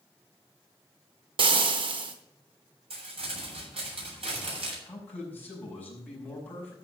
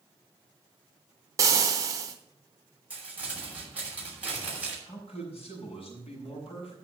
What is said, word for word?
How could symbolism be more perfect?